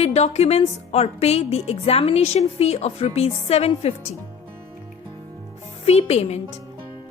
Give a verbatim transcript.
documents or pay the examination fee of rupees seven hundred fifty. Fee payment.